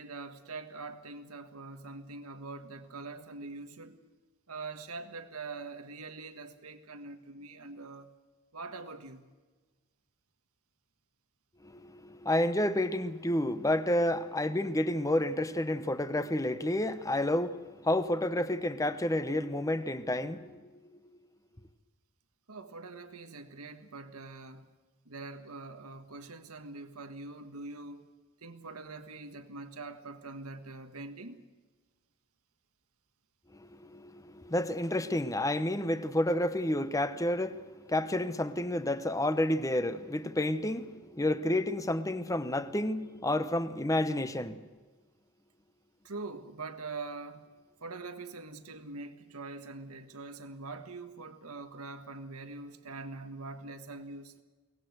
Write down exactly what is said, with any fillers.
The abstract art thinks of uh, something about that colors, and you should uh, share that uh, really the speak and to me. And uh, what about you? I enjoy painting too, but uh, I've been getting more interested in photography lately. I love how photography can capture a real moment in time. Oh, photography is a great, but uh, there are uh, uh, questions and for you. Do you think photography is that much art fro- from that uh, painting? That's interesting. I mean, with photography, you're capture, capturing something that's already there. With painting, you're creating something from nothing or from imagination. True, but uh, photographies and still make choice and a choice and what you photograph and where you stand and what lesson you